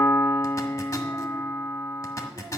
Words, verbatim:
(no speech)